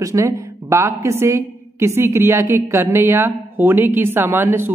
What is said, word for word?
प्रश्न है, वाक्य से किसी क्रिया के करने या होने की सामान्य